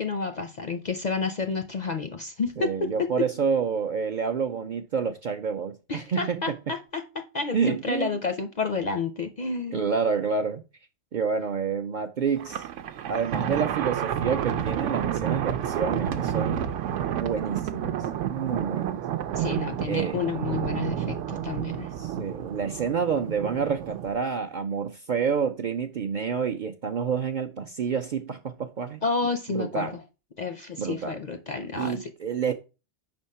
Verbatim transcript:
¿qué nos va a pasar? ¿En qué se van a hacer nuestros amigos? Sí, yo por eso eh, le hablo bonito a los chats de voz. Siempre la educación por delante. Claro, claro. Y bueno, eh, Matrix, además de la filosofía que tiene, las escenas de acción es que son buenísimas, muy buenas. Sí, no, tiene Eh, unos muy buenos efectos también. sí, la escena donde van a rescatar a, a Morfeo, Trinity y Neo y, y están los dos en el pasillo así, pas, pas, pas, pas, Oh, sí, me brutal, acuerdo. Eh, f- sí, fue brutal. brutal. No, Y sí. le